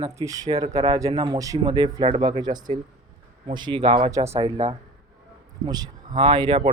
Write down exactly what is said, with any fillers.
नक्की शेअर करा. ज्यांना मोशीमध्ये फ्लॅट बघायचे असतील, मोशी गावाच्या साईडला मोशी हा एरिया